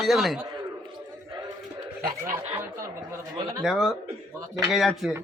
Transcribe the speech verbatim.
দেখো দেখে যাচ্ছে।